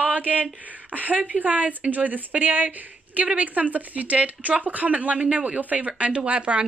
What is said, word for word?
bargain. I hope you guys enjoyed this video. Give it a big thumbs up if you did. Drop a comment and let me know what your favourite underwear brand